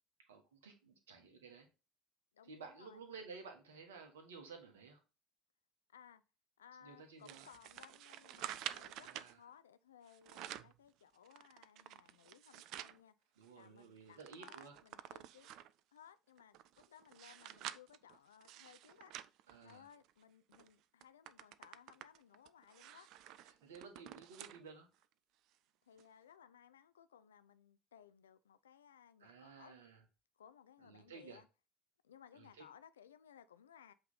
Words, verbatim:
Họ cũng thích trải nghiệm những cái đấy. Thì Đúng, đúng bạn lúc rồi. lúc lên đấy bạn thấy là có nhiều dân ở đấy không? À, Nhiều à, dân trên cũng còn dân nha, nhưng mà rất là À. khó để thuê mấy cái chỗ, a, nhà nghỉ homestay nha, Đúng rồi, là đúng mình rồi, đặt rất là ít, đúng hết, không? mình tìm kiếm hết, nhưng mà lúc đó mình lên mà mình chưa có chọn, ờ, thuê trước á. Trời À. ơi, mình mình hai đứa mình còn sợ là hôm đó mình ngủ ở ngoài luôn đó. Thế vẫn tìm vẫn tìm được không? Thì, à, rất là may mắn cuối cùng là mình tìm được một cái, a, nhà cỏ À. của một cái người Ừ, bản thích địa, nhỉ? nhưng mà cái Ừ, nhà thích. cỏ đó, kiểu, giống như là, cũng là